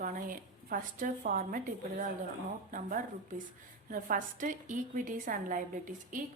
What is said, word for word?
First format இப்படி தான் எழுதணும். Note number rupees. First equities and liabilities. ஈக்